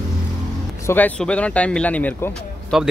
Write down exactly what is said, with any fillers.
so guys सुबह तो ना टाइम मिला नहीं मेरे को, तो अब